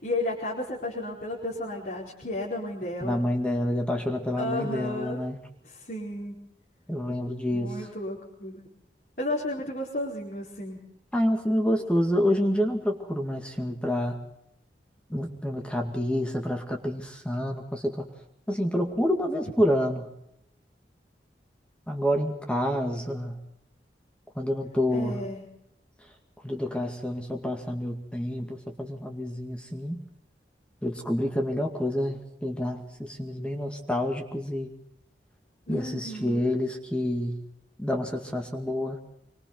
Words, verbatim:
E ele acaba se apaixonando pela personalidade que é da mãe dela. Da mãe dela, ele apaixona pela mãe dela, né? Sim. Eu lembro disso. Muito loucura. Mas eu acho ele muito gostosinho, assim. Ah, é um filme gostoso. Hoje em dia eu não procuro mais filme pra... na minha cabeça, pra ficar pensando. Assim, procuro uma vez por ano. Agora em casa, quando eu não tô... É. Quando eu tô caçando, só passar meu tempo, só fazer uma vizinha assim. Eu descobri que a melhor coisa é pegar esses filmes bem nostálgicos e, e assistir eles, que dá uma satisfação boa.